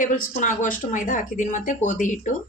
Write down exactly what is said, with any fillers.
table spoon ಆಗುವಷ್ಟು ಮೈದಾ ಹಾಕಿದ್ದೀನಿ, ಮತ್ತು ಗೋಧಿ ಹಿಟ್ಟು